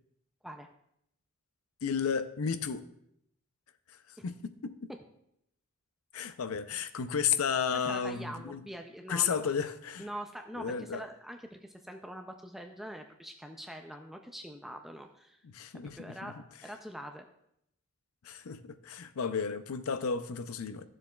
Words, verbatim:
Quale? Il Me Too. Va bene, con Questa la questa, tagliamo, via, via. No, questa la no, togliamo. no, sta- no, perché se la- anche perché se sentono una battuta del genere proprio ci cancellano, non che ci invadono. È proprio ra- ragionate. Va bene, puntato, puntato su di noi.